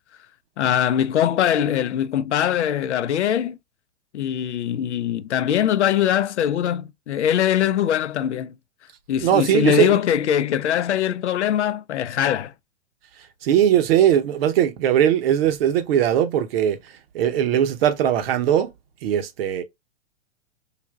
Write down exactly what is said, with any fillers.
a mi compa, el, el, mi compadre Gabriel, y, y también nos va a ayudar seguro. Él, él es muy bueno también. Y, No, y sí, si yo le sé. digo que, que, que traes ahí el problema, pues jala. Sí, yo sé. Más que Gabriel es de, es de cuidado porque él, él le gusta estar trabajando y este